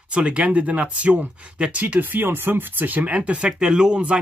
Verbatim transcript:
zur Legende der Nation. Der Titel vierundfünfzig, im Endeffekt der Lohn seiner